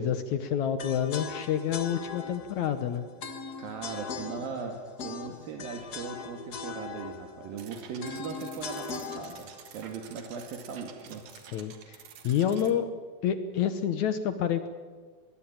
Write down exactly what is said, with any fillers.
Coisas que final do ano chega a última temporada, né? Cara, tô na, tô na ansiedade pela última temporada aí, rapaz. Eu gostei muito da temporada passada. Quero ver como é que vai ser essa última. Sim. E eu não... Esses dias que eu parei